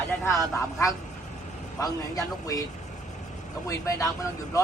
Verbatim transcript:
ยันห้าสามครั้งฟังอย่างยันนกหวีดนกหวีดไม่ดังไม่ต้องหยุดรถ